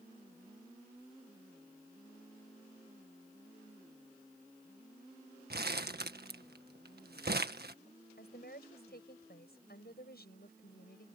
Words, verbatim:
As the marriage was taking place under the regime of community